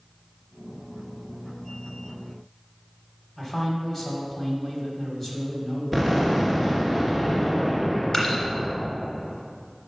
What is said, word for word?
I finally saw plainly that there was really no